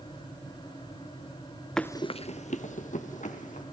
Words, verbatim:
(no speech)